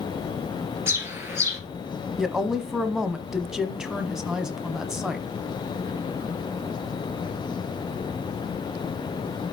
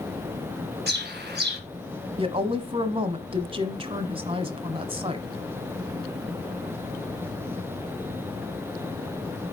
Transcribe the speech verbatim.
Yet only for a moment did Jim turn his eyes upon that sight.